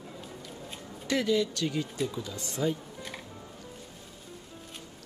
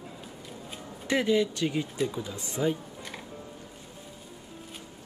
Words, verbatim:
手でちぎってください。